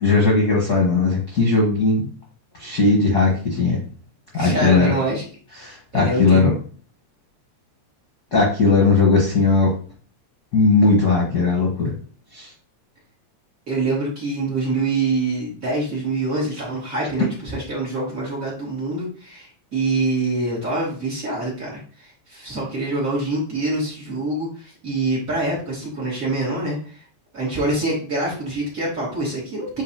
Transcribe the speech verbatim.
Já joguei aquela série, mano, mas que joguinho cheio de hack que tinha. Aquilo Era era, demais. Era aquilo incrível. era, aquilo era um jogo assim, ó, muito hack, era loucura. Eu lembro que em dois mil e dez, dois mil e onze, eles estavam no hype, né? Tipo, acho que era um dos jogos mais jogados do mundo. E eu tava viciado, cara. Só queria jogar o dia inteiro esse jogo. E pra época, assim, quando a gente é menor, né? A gente olha assim, é gráfico do jeito que é, fala, pô, isso aqui não tem